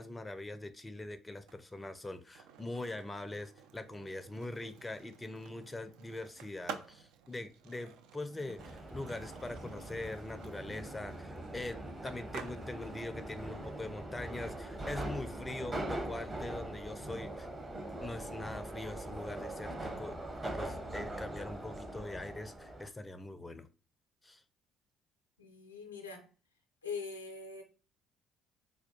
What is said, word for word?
maravillas de Chile, de que las personas son muy amables, la comida es muy rica y tienen mucha diversidad de, de, pues de lugares para conocer, naturaleza. Eh, también tengo, tengo entendido que tienen un poco de montañas, es muy frío, lo cual de donde yo soy no es nada frío, es un lugar desértico y pues eh, cambiar un poquito de aires estaría muy bueno. Y mira, eh,